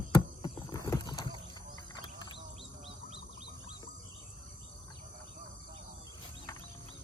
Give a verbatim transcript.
(no speech)